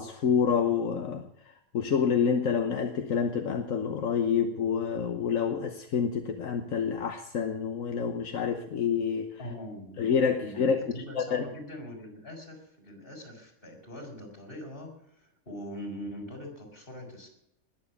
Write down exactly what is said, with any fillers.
عصفورة وشغل اللي انت لو نقلت الكلام تبقى انت اللي قريب، ولو اسفنت تبقى انت اللي احسن، ولو مش عارف ايه آه، غيرك غيرك الموضوع بقى صعب يشتغل. جدا، وللأسف للأسف بقت واخدة طريقها ومنطلقة بسرعة